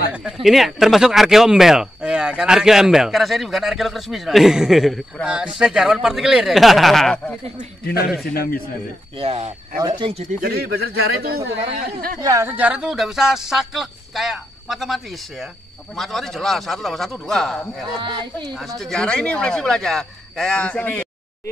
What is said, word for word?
Ini termasuk arkeo embel. Iya, karena arkeo embel. Karena saya ini bukan arkeolog resmi sebenarnya. Sejarawan partikelir ya. Dinamis-dinamis nanti. Iya. Jadi bersejarah itu ya sejarah itu udah bisa saklek kayak matematis ya. Matematis jelas satu tambah satu dua. Nah, sejarah ini masih belajar kayak ini.